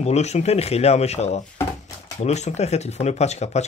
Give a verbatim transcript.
ბოლოს თუმთენ ხელი ამეშავა ბოლოს თუმთენ ხე ტელეფონი ფაჩკა ფაჩკა